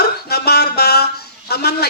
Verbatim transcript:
na marba, aman lagi